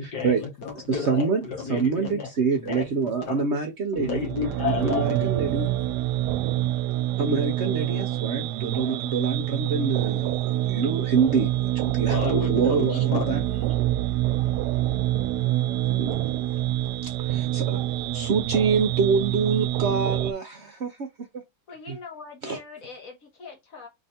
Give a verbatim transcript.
Right. So someone someone did say it, like, you know, a- an American lady, an American lady, American lady has swagged Donald, Donald Trump in, uh, you know, Hindi. Chutia. What, what was that? Suchin Tondulkar. Well, you know what, dude? I- If you can't talk